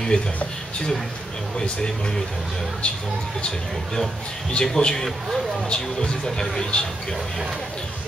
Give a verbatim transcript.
乐团，其实呃我也是 A 猫乐团的其中一个成员。这样以前过去我们几乎都是在台北一起表演。